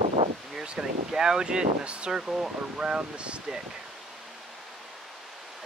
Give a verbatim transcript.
And you're just going to gouge it in a circle around the stick.